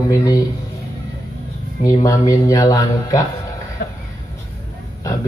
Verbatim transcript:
ini ngimaminnya langka.